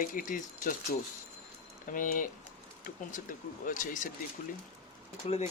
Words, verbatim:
It is just জোস। আমি একটু কোন সাইড দিয়ে খুলবো, আচ্ছা এই সাইড দিয়ে খুলি, খুলে